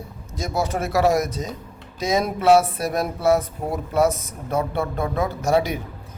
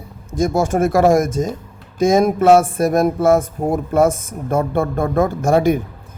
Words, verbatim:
যে প্রশ্নটি করা হয়েছে ten plus seven plus four plus dot dot dot dot ধারাটির